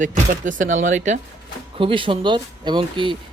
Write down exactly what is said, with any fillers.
দেখতে পারতেছেন আলমারিটা খুবই সুন্দর এবং কি